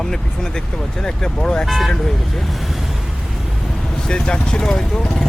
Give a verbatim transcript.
সামনে পিছনে দেখতে পাচ্ছেন একটা বড় অ্যাক্সিডেন্ট হয়ে গেছে। সে যাচ্ছিল হয়তো